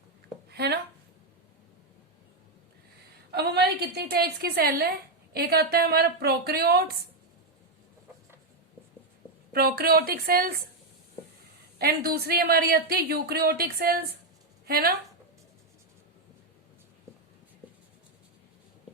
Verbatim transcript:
है ना। अब हमारी कितनी टाइप्स की सेल है, एक आता है हमारा प्रोकैरियोट्स, प्रोकैरियोटिक सेल्स, एंड दूसरी हमारी आती है यूकैरियोटिक सेल्स, है ना।